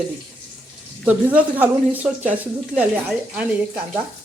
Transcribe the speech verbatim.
तर भिजत घालून ही स्वच्छ अशी धुतलेली आहे आणि एक कांदा